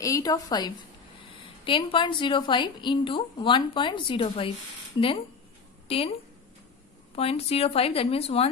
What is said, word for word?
eight of five. ten point zero five into one point zero five. Then ten point zero five, that means one